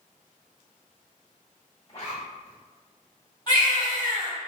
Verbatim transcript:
(no speech)